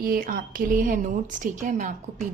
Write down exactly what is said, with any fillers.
ये आपके लिए है नोट्स, ठीक है। मैं आपको पी